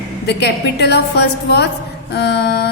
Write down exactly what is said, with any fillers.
The capital of first was uh,